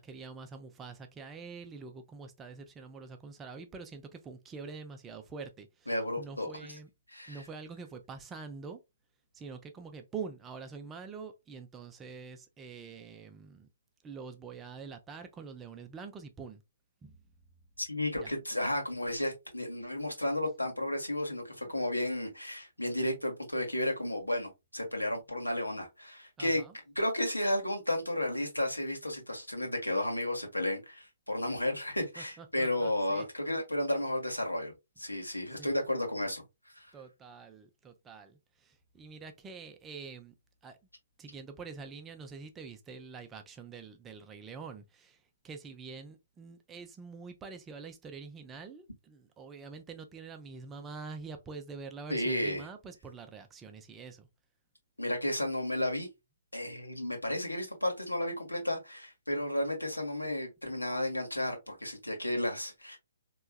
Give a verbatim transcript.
quería más a Mufasa que a él, y luego como esta decepción amorosa con Sarabi, pero siento que fue un quiebre demasiado fuerte. No fue, no fue algo que fue pasando, sino que como que ¡pum! Ahora soy malo y entonces eh, los voy a delatar con los leones blancos y ¡pum! Sí, creo ya. que, ajá, como decías, no ir mostrándolo tan progresivo, sino que fue como bien, bien directo el punto de quiebre, como, bueno, se pelearon por una leona. Que Ajá. creo que sí es algo un tanto realista, sí he visto situaciones de que dos amigos se peleen por una mujer, pero Sí, creo que le pudieron dar mejor desarrollo. Sí, sí, estoy de sí. acuerdo con eso. Total, total. Y mira que, eh, a- siguiendo por esa línea, no sé si te viste el live action del, del Rey León, que si bien mm, es muy parecido a la historia original, mm, obviamente no tiene la misma magia, pues, de ver la versión Sí, animada, pues, por las reacciones y eso. mira que esa no me la vi. Eh, me parece que he visto partes, no la vi completa, pero realmente esa no me terminaba de enganchar porque sentía que las,